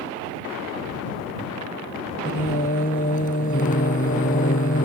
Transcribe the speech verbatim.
(no speech)